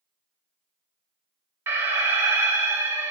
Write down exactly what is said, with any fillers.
(no speech)